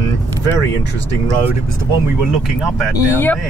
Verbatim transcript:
Very interesting road. It was the one we were looking up at down yep. there.